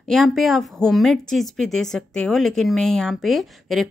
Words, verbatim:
यहाँ पे आप होममेड चीज़ भी दे सकते हो, लेकिन मैं यहाँ पे